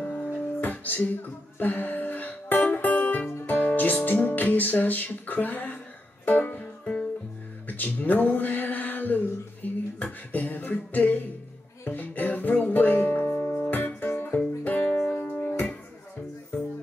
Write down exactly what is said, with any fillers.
say goodbye, just in case I should cry. But you know that I love you every day, every way.